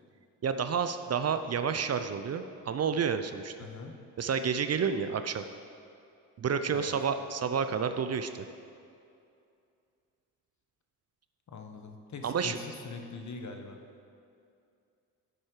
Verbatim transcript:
Ya daha az, daha yavaş şarj oluyor ama oluyor yani sonuçta. Hı hı. Mesela gece geliyorsun ya akşam. Bırakıyor sabah sabaha kadar doluyor işte. Anladım. Tek Ama şu, sıkıntısı sürekliliği galiba.